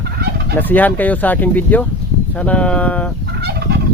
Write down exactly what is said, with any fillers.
nasiyahan kayo sa aking video. Sana